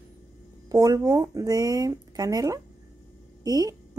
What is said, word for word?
polvo de canela y